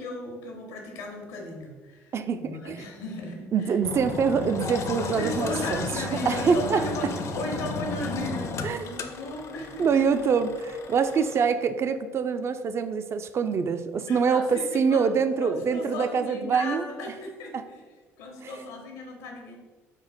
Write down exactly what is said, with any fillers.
que eu, que eu vou praticar um bocadinho. Desenferrujar os nossos sexos. Ou então no YouTube. Eu acho que isso já é, creio que todas nós fazemos isso às escondidas. Ou se não é o passinho dentro, dentro da casa de banho. Quando estou sozinha não está ninguém.